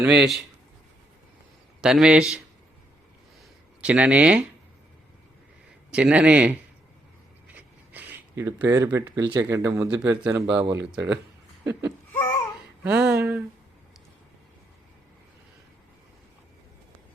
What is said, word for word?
తన్వేష్ తన్వేష్ చిన్ననే చిన్ననే వీడు పేరు పెట్టి పిలిచాకంటే ముద్దు పేరుతోనే బాగా పలుకుతాడు.